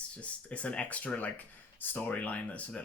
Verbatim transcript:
it's just it's an extra like storyline that's a bit